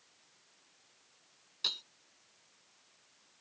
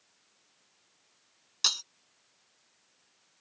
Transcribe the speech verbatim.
(no speech)